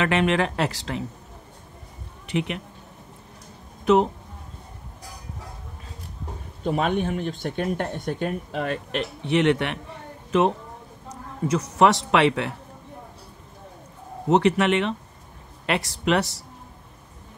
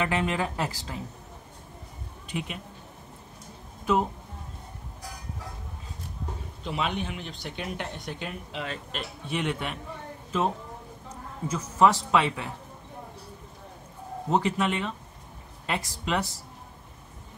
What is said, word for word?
Time ले रहा है एक्स टाइम, ठीक है। तो तो मान ली हमने जब सेकेंड सेकेंड ये लेता है तो जो फर्स्ट पाइप है वो कितना लेगा, x प्लस